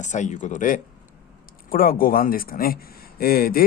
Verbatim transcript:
さいということで、これはごばんですかね。えー、デ